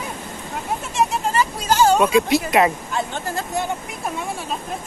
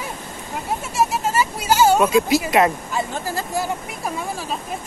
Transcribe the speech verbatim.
¿Por qué se tiene que tener cuidado? Porque pican. Al no tener cuidado los pican, vámonos los tres.